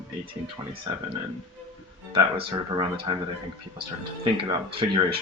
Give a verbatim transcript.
eighteen twenty-seven, and that was sort of around the time that I think people started to think about figuration